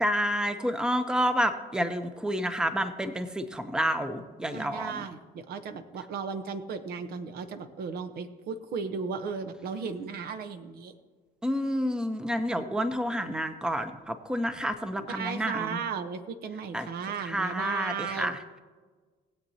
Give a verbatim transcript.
ได้คุณอ้อก็แบบอย่าลืมคุยนะคะมันเป็นเป็นสิทธิ์ของเราอย่ายอมได้เดี๋ยวอ้อจะแบบว่ารอวันจันทร์เปิดงานก่อนเดี๋ยวอ้อจะแบบเออลองไปพูดคุยดูว่าเออแบบเราเห็นนะอะไรอย่างนี้อืมงั้นเดี๋ยวอ้วนโทรหานางก่อนขอบคุณนะคะสำหรับได้คำแนะนค่ะไว้คุยกันใหม่ำโอค่ะเคค่ะบ๊ายบาสวัสดีค่ะย